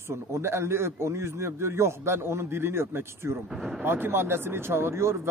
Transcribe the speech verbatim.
Onu elini öp, onun yüzünü öp diyor. Yok, ben onun dilini öpmek istiyorum. Hakim annesini çağırıyor ve